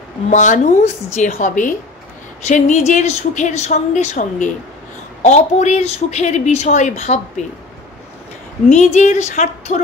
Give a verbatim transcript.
মানুষ যে হবে সে নিজের সুখের সঙ্গে সঙ্গে অপরের সুখের বিষয় ভাববে, নিজের স্বার্থ